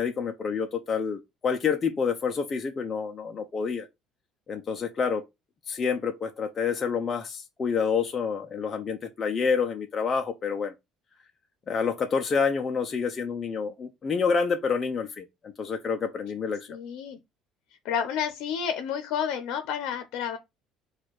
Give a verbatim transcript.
El médico me prohibió total cualquier tipo de esfuerzo físico y no, no, no podía. Entonces, claro, siempre pues traté de ser lo más cuidadoso en los ambientes playeros, en mi trabajo, pero bueno, a los catorce años uno sigue siendo un niño, un niño grande, pero niño al fin. Entonces creo que aprendí mi lección. Sí, pero aún así, eh, muy joven, ¿no? Para trabajar